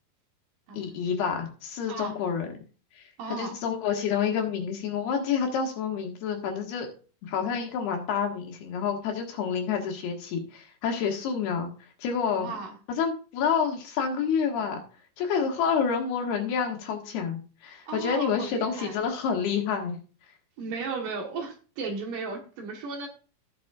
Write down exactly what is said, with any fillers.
姨姨吧，是中啊国人，她就是哦中国其中一个明星，我忘记她叫什么名字，反正就好像一个蛮大的明星。然后她就从零开始学起，她学素描，结果啊好像不到三个月吧，就开始画的人模人样，超强。我觉得你哦，好们学东西真厉害！的很厉害。没有没有，我简直没有，怎么说呢？